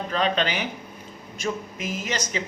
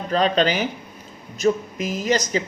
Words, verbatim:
draw करें जो P S के